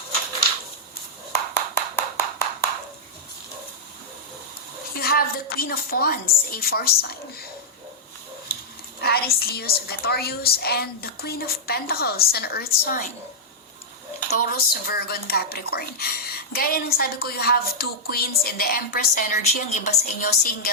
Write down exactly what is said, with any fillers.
You have the Queen of Wands, a fire sign. Aries, Leo, Sagittarius, and the Queen of Pentacles, an earth sign. Taurus, Virgo, and Capricorn. Gaya ng sabi ko, you have two queens in the Empress energy. Ang iba sa inyo, single